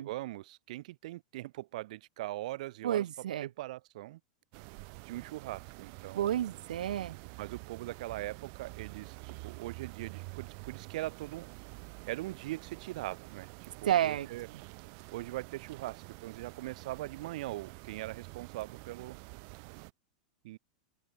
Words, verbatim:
Vamos, quem que tem tempo pra dedicar horas e horas Pois pra é. preparação de um churrasco, então Pois é. mas o povo daquela época, eles tipo, hoje é dia de por isso por isso que era todo um era um dia que você tirava, né, tipo, Certo. hoje é hoje vai ter churrasco, então você já começava de manhã ou quem era responsável pelo